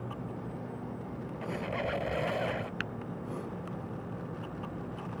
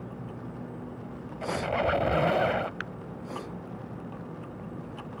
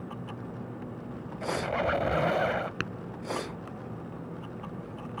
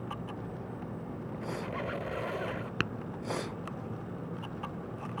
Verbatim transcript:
(no speech)